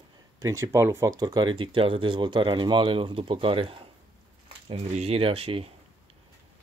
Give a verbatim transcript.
principalul factor care dictează dezvoltarea animalelor, după care îngrijirea și